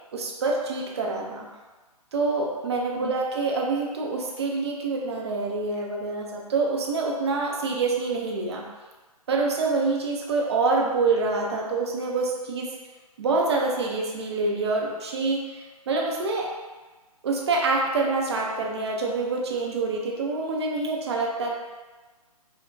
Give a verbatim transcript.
उस पर चीट करा था। तो मैंने बोला कि अभी तू उसके लिए क्यों इतना रह रही है वगैरह सब, तो उसने उतना सीरियसली नहीं लिया। पर उसे वही चीज़ कोई और बोल रहा था तो उसने वो चीज़ बहुत ज़्यादा सीरियसली ले ली और शी मतलब उसने उस पे एक्ट करना स्टार्ट कर दिया जब भी वो चेंज हो रही थी, तो वो मुझे नहीं अच्छा लगता।